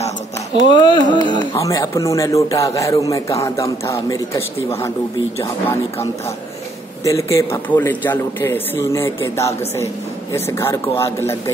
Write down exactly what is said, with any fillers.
होता है। हमें अपनों ने लूटा, गैरों में कहाँ दम था, मेरी कश्ती वहाँ डूबी जहाँ पानी कम था। दिल के फफोले जल उठे सीने के दाग से, इस घर को आग लग गई।